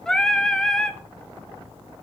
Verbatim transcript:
(no speech)